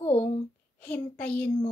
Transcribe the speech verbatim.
kung hintayin mo